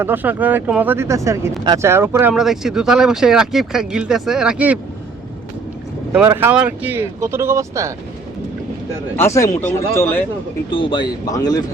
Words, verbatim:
দর্শকরা একটু মজা দিতেছে আর কি। আচ্ছা, আর উপরে আমরা দেখছি দোতলায় বসে রাকিব গিলতেছে। রাকিব, তোমার খাওয়ার কি কতটুকু অবস্থা আছে? মোটামুটি চলে, কিন্তু ভাই বাঙালির